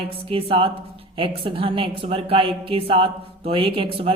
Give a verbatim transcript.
x के साथ, x घन एक्स वर्ग का एक के साथ, तो एक एक्स वर्ग